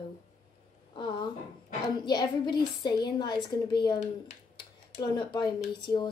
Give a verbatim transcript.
Ah, um, yeah, everybody's saying that it's going to be um blown up by a meteor.